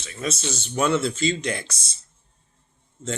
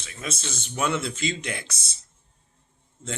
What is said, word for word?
This is one of the few decks that